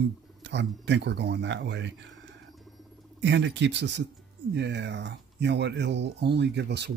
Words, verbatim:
I think we're going that way. And it keeps us, yeah, you know what, it'll only give us